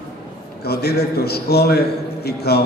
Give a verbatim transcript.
Kao direktor škole i kao